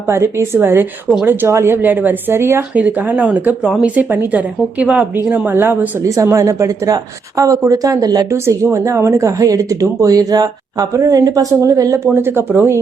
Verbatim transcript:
பாரு பேசுவாரு, உங்களோட ஜாலியா விளையாடுவாரு, சரியா? இதுக்காக நான் உனக்கு ப்ராமிஸே பண்ணி தரேன், ஓகேவா அப்படிங்கிற மாதிரிலாம் அவ சொல்லி சமாதானப்படுத்துறா. அவ கொடுத்த அந்த லட்டு செய்யும் வந்து அவனுக்காக எடுத்துட்டும் போயிடுறா. அப்புறம் ரெண்டு பசங்களும் வெளில போனதுக்கு அப்புறம்